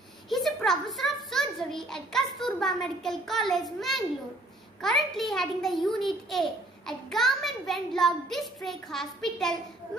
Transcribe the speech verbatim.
He is a professor of surgery at Kasturba Medical College, Mangalore, currently heading the Unit A at Government Venlock District Hospital,